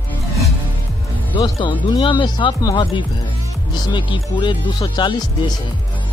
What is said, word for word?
दोस्तों, दुनिया में सात महाद्वीप है, जिसमें कि पूरे दो सौ चालीस देश है।